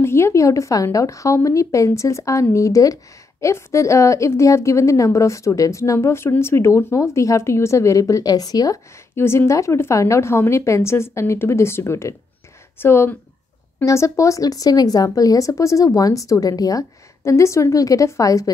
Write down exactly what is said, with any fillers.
Here we have to find out how many pencils are needed if the uh, if they have given the number of students. Number of students we don't know. We have to use a variable s here. Using that, we have to find out how many pencils need to be distributed. So now suppose, let's take an example here. Suppose there's a one student here. Then this student will get a five pencils.